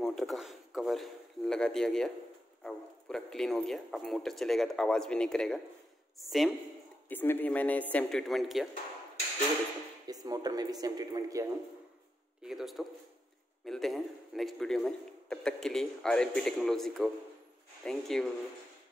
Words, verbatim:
Motor का cover लगा दिया गया, अब पूरा क्लीन हो गया। अब मोटर चलेगा तो आवाज़ भी नहीं करेगा। सेम इसमें भी मैंने सेम ट्रीटमेंट किया, ठीक है दोस्तों, इस मोटर में भी सेम ट्रीटमेंट किया है। ठीक है दोस्तों, मिलते हैं नेक्स्ट वीडियो में, तब तक के लिए आर एल पी टेक्नोलॉजी को थैंक यू।